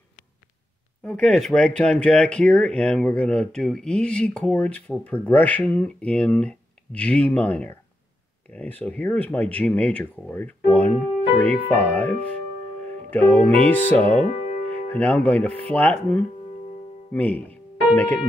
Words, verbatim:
Okay, it's Ragtime Jack here, and we're going to do easy chords for progression in G minor. Okay, so here is my G major chord. One, three, five, do, mi, so. And now I'm going to flatten mi, make it